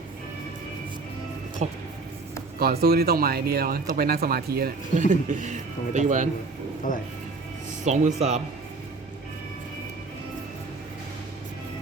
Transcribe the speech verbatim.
ก่อนสู้นี่ต้องมาดีแล้วต้องไปนั่งสมาธิเลยตีแหวนเท่าไหร่สองหมื่นสาม